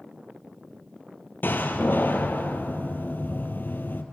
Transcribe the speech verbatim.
(no speech)